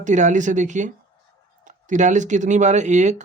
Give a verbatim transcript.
तिरालीस है, देखिए तिरालीस कितनी बार है, एक